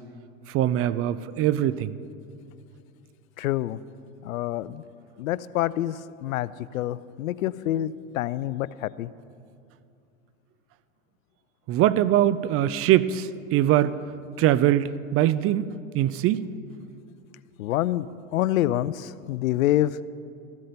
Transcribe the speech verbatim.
from above everything. True. Uh, that part is magical. Make you feel tiny but happy. What about uh, ships ever traveled by them in sea? One only once the wave